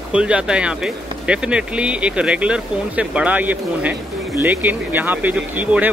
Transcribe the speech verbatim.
खुल जाता है यहाँ पे। डेफिनेटली एक रेगुलर फ़ोन से बड़ा ये फ़ोन है, लेकिन यहाँ पे जो कीबोर्ड है